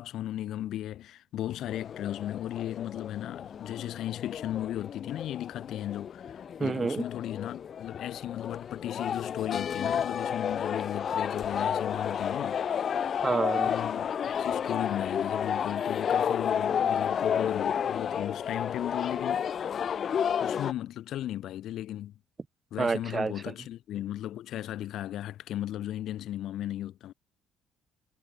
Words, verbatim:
सोनू निगम भी है, बहुत सारे एक्टर है उसमें। और ये मतलब है ना, जैसे साइंस फिक्शन मूवी होती थी ना, ये दिखाते हैं जो, हम्म मतलब हम्म। उसमें थोड़ी है ना, मतलब ऐसी मतलब अटपटी सी जो स्टोरी होती है ना, मतलब इसमें मतलब एक भूत प्रेत वगैरह ऐसी नहीं होती है। हाँ मतलब ऐसी स्टोरी बनाई गई है बिल्कुल, तो ये काफ़ी मतलब पॉपुलर हुई थी उस टाइम पे मतलब, लेकिन उसमें मतलब चल नहीं पाई थी। लेकिन वैसे अच्छा मतलब बहुत अच्छा। अच्छी लगी, मतलब कुछ ऐसा दिखाया गया हटके, मतलब जो इंडियन सिनेमा में नहीं होता।